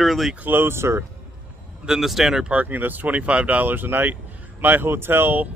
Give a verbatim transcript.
literally closer than the standard parking that's twenty-five dollars a night. My hotel